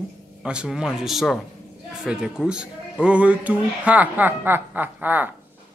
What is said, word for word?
En ce moment, je sors faire des courses. Au retour, ha ha ha ha ha.